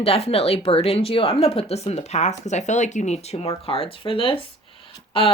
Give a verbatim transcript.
definitely burdened you. I'm going to put this in the past because I feel like you need two more cards for this. Uh,